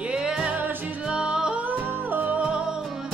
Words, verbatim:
Yeah, she's lost.